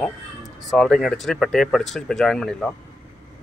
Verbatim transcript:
சால்ரிங் அடிச்சுட்டு இப்போ டேப் அடிச்சுட்டு இப்போ ஜாயின் பண்ணிடலாம்.